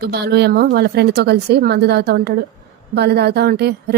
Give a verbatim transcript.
బాలు ఏమో వాళ్ళ ఫ్రెండ్తో కలిసి మందు తాగుతూ ఉంటాడు. బాలు తాగుతూ ఉంటే